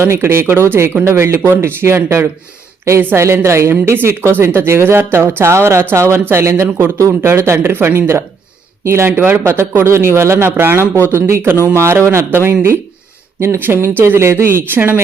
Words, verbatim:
ఇక్కడ ఏ గొడవ చేయకుండా వెళ్ళిపోని రిషి అంటాడు. ఏ శైలేంద్ర, ఎండీ సీట్ కోసం ఇంత దిగజారుతావా? చావరా చావు అని శైలేంద్రను కొడుతూ ఉంటాడు తండ్రి ఫణీంద్ర. ఇలాంటి వాడు బతకూడదు, నీ వల్ల నా ప్రాణం పోతుంది, ఇక నువ్వు మారవని అర్థమైంది, నిన్ను క్షమించేది లేదు, ఈ క్షణమే